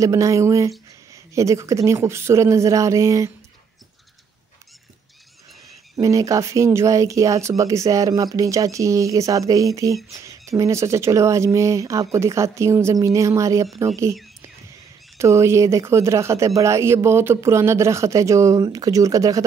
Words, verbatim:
बनाए हुए हैं। ये देखो कितनी खूबसूरत नज़र आ रहे हैं। मैंने काफ़ी इंजॉय किया। आज सुबह की सैर मैं अपनी चाची के साथ गई थी, तो मैंने सोचा चलो आज मैं आपको दिखाती हूँ ज़मीनें हमारे अपनों की। तो ये देखो दरख्त है बड़ा, ये बहुत पुराना दरख्त है जो खजूर का दरख्त